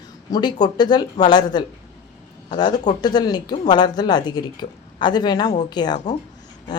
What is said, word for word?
முடி கொட்டுதல் வளருதல், அதாவது கொட்டுதல் நிற்கும், வளருதல் அதிகரிக்கும், அது வேணால் ஓகே ஆகும்.